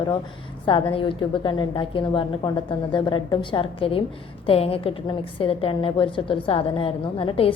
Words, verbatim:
ഓരോ സാധനം യൂട്യൂബ് കണ്ട് ഉണ്ടാക്കിയെന്ന് പറഞ്ഞ് കൊണ്ടുത്തന്നത് ബ്രെഡും ശർക്കരയും തേങ്ങയൊക്കെ ഇട്ടിട്ട് മിക്സ് ചെയ്തിട്ട് എണ്ണ പൊരിച്ചിട്ടൊരു സാധനമായിരുന്നു. നല്ല ടേസ്റ്റ്